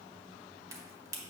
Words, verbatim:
(no speech)